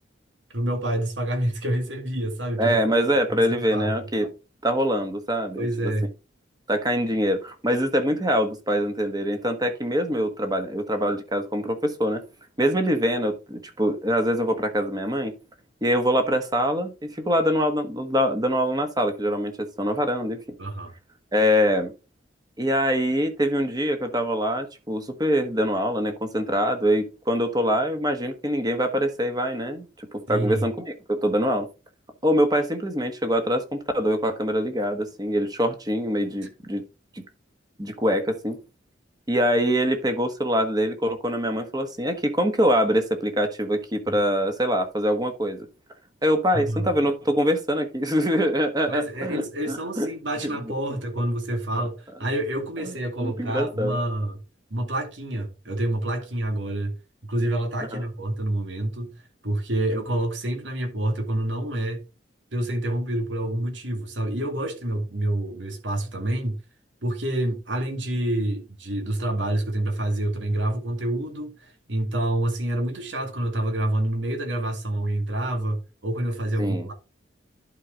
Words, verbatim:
pro meu pai dos pagamentos que eu recebia, sabe? Pra É, mas é, pra ele ver, né? participar. Aqui, tá rolando, sabe? Pois Tipo assim, é. tá caindo dinheiro. Mas isso é muito real dos pais entenderem. Tanto é que mesmo eu trabalho, eu trabalho de casa como professor, né? Mesmo ele vendo, eu, tipo, às vezes eu vou pra casa da minha mãe, e aí eu vou lá pra sala e fico lá dando aula, da- dando aula na sala, que geralmente eles estão na varanda, enfim. Aham. É, e aí teve um dia que eu tava lá, tipo, super dando aula, né, concentrado, aí quando eu tô lá, eu imagino que ninguém vai aparecer e vai, né, tipo, ficar conversando Sim. comigo, porque eu tô dando aula. O meu pai simplesmente chegou atrás do computador com a câmera ligada, assim, ele shortinho, meio de, de, de, de cueca, assim. E aí ele pegou o celular dele, colocou na minha mão e falou assim, aqui, como que eu abro esse aplicativo aqui pra, sei lá, fazer alguma coisa? Aí eu, pai, você não tá Aham. vendo, eu tô conversando aqui. Mas é, eles, eles são assim, bate na porta quando você fala. Aí eu, eu comecei a Muito colocar engraçado. uma, uma plaquinha. Eu tenho uma plaquinha agora. Inclusive, ela tá aqui na porta no momento, porque eu coloco sempre na minha porta quando não é pra eu ser interrompido por algum motivo, sabe? E eu gosto de ter meu, meu, meu espaço também, porque além de, de dos trabalhos que eu tenho pra fazer, eu também gravo conteúdo. Então, assim, era muito chato quando eu tava gravando, no meio da gravação alguém entrava, ou quando eu fazia algum Sim.